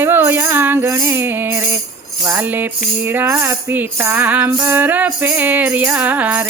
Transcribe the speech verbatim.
આંગણે રે વાલે પીળા પીતાંબર પહેર્યા રે